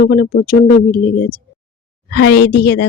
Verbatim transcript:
ওখানে প্রচন্ড ভিড় লেগে আছে। আর এইদিকে দেখো